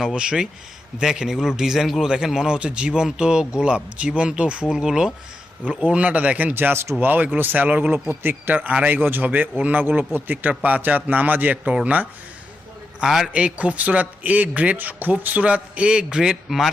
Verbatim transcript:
অবশ্যই দেখেন এগুলো ডিজাইনগুলো দেখেন, মনে হচ্ছে জীবন্ত গোলাপ, জীবন্ত ফুলগুলো। এগুলো ওড়নাটা দেখেন জাস্ট ওয়াও। এগুলো স্যালোয়ারগুলো প্রত্যেকটার আড়াই গজ হবে, ওড়নাগুলো প্রত্যেকটার পাঁচ হাত নামাজি একটা ওড়না। আর এই খুবসুরত এ গ্রেড, খুবসুরত এ গ্রেড